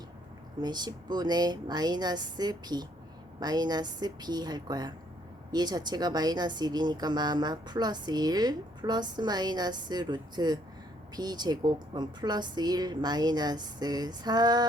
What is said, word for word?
그러면 십 분의 마이너스 b 마이너스 b 할 거야. 얘 자체가 마이너스 일이니까 마마 플러스 일 플러스 마이너스 루트 b 제곱 플러스 일 마이너스 삼